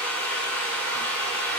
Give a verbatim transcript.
(no speech)